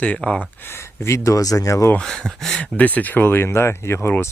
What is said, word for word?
а відео зайняло десять хвилин, да, його розповідь.